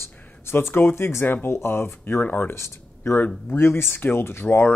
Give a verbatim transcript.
So let's go with the example of you're an artist. You're a really skilled drawer